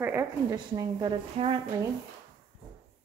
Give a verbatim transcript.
for air conditioning, but apparently